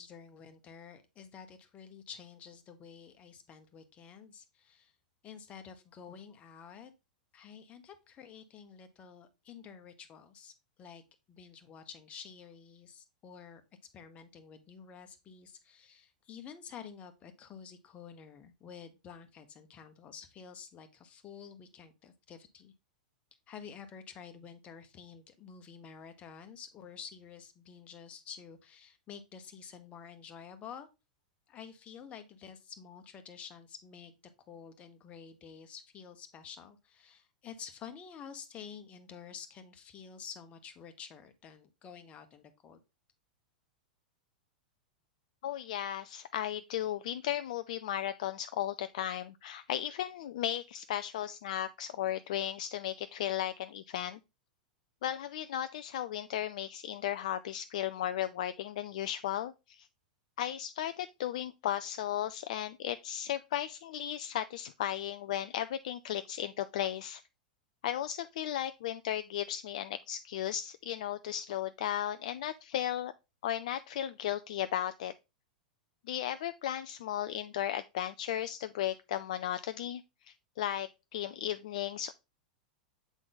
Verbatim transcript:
during winter is that it really changes the way I spend weekends. Instead of going out, I end up creating little indoor rituals like binge watching series or experimenting with new recipes. Even setting up a cozy corner with blankets and candles feels like a full weekend activity. Have you ever tried winter themed movie marathons or series binges to make the season more enjoyable? I feel like these small traditions make the cold and gray days feel special. It's funny how staying indoors can feel so much richer than going out in the cold. Oh, yes, I do winter movie marathons all the time. I even make special snacks or drinks to make it feel like an event. Well, have you noticed how winter makes indoor hobbies feel more rewarding than usual? I started doing puzzles, and it's surprisingly satisfying when everything clicks into place. I also feel like winter gives me an excuse, you know, to slow down and not feel or not feel guilty about it. Do you ever plan small indoor adventures to break the monotony, like team evenings